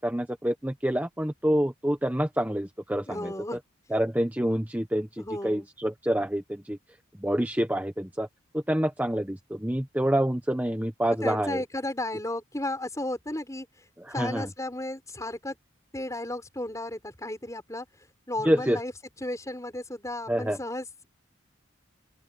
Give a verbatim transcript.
करण्याचा प्रयत्न केला, पण तो तो त्यांनाच चांगला दिसतो खरं सांगायचं तर. हो. कारण त्यांची उंची, त्यांची जी काही हो. स्ट्रक्चर आहे, त्यांची बॉडी शेप आहे त्यांचा, तो त्यांनाच चांगला दिसतो. मी तेवढा उंच नाही मी मग पाच दहा त्यांचा आहे. एखादा डायलॉग किंवा असं होतं ना, की हां, फॅन हां. असल्यामुळे सारखं ते डायलॉग्स तोंडावर येतात. काहीतरी आपलं येस, नॉर्मल येस. लाईफ सिच्युएशनमध्ये सुद्धा हां, आपण हां. सहज